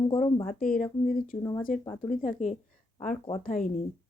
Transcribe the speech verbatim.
গরম ভাতে এরকম যদি চুনো মাছের পাতুরি থাকে আর কথাই নেই।